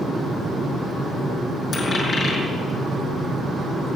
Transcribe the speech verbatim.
(no speech)